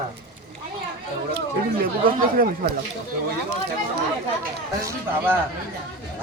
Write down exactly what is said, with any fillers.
লেবু গাছ বেশি বেশি ভালো লাগতো বাবা।